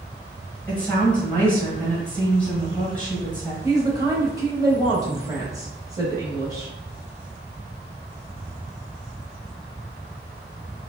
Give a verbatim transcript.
It sounds nicer than it seems in the book, she would say. He's the kind of king they want in France, said the English.